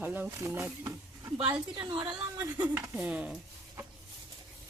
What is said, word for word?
ভাবলাম কি নাকি বালতিটা নড়ালাম মানে হ্যাঁ